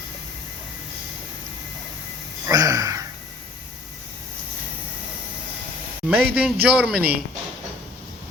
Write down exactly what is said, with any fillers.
Made in Germany.